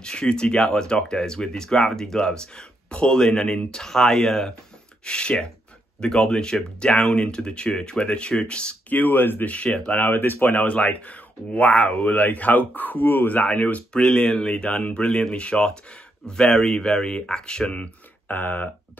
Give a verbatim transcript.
shooting at us doctors with these gravity gloves, pulling an entire ship, the goblin ship, down into the church, where the church skewers the ship. And I, at this point I was like, wow, like how cool was that? And it was brilliantly done, brilliantly shot, very, very action uh,